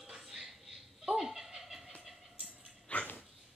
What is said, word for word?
Oh!